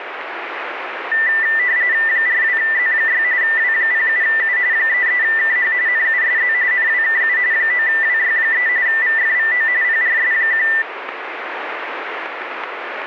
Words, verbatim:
(no speech)